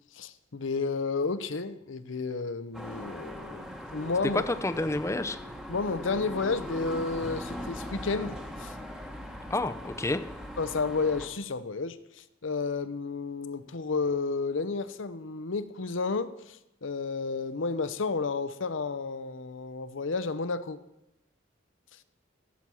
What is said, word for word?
Mais euh, ok, et ben, euh, moi, C'était quoi, mon, toi, ton dernier voyage? moi, mon dernier voyage, ben, euh, c'était ce week-end. Oh, ok. Enfin, c'est un voyage, si, c'est un voyage. Euh, pour euh, l'anniversaire de mes cousins, euh, moi et ma soeur, on leur a offert un, un voyage à Monaco.